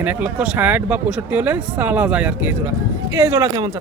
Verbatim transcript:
এক লক্ষ ষাট বা পঁয়ষট্টি হলে চালা যায় আর কি এই জোড়া। এই জোড়া কেমন?